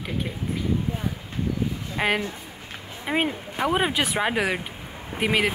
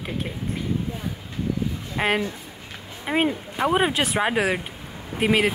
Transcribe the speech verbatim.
ticket. And I mean, I would have just rather they made it